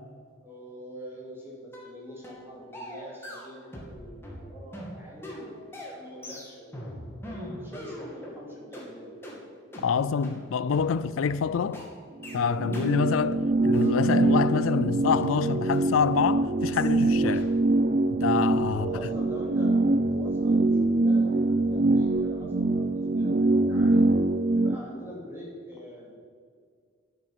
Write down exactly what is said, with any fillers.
ويجب ما تكلمنيش عن حرب الناس اه تعالي المناقشه الشمس ما بترحمش الدنيا. اصلا بابا كان في الخليج فتره، فكان بيقول لي مثلا ان مثلا الوقت مثلا من الساعه حداشر لحد الساعه اربعة مفيش حد بيمشي في الشارع. ده اصلا لو انت اصلا شوف ده عندنا بريك، اصلا بالنسبه لي انت عارف بيبقى عندنا البريك